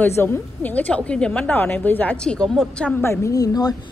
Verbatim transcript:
Giống những cái chậu kim tuyến mắt đỏ này với giá chỉ có một trăm bảy mươi nghìn thôi.